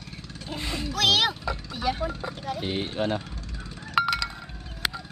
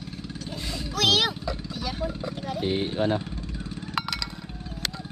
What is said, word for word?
Si ano?